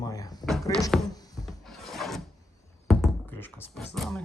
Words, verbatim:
Має кришку, кришка з пазами.